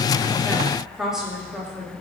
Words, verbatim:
Okay, crossing Crawford.